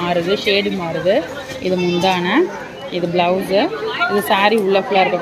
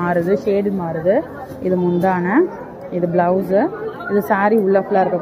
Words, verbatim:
மாறுது, ஷேடு மாறுது. இது முந்தான, இது ப்ளவுஸு, இது சாரீ உள்ள ஃபுல்லாக இருக்க